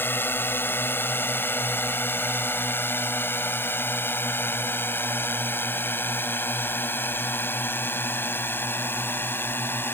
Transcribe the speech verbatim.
(no speech)